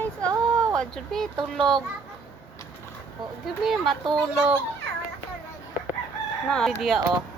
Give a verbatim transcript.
Guys, oh, wajud mi tulog. Oh, give me matulog. Na, dia oh.